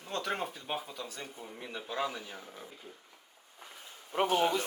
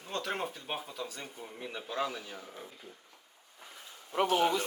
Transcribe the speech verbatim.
Ну, отримав під Бахмутом взимку мінне поранення. Робимо